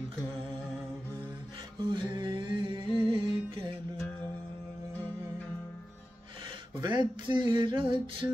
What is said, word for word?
গাবে ওহে কেন ব্যতিরচ